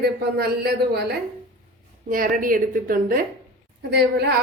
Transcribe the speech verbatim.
ഇതിപ്പോൾ നല്ലതുപോലെ ഞെരടി എടുത്തിട്ടുണ്ട്. അതേപോലെ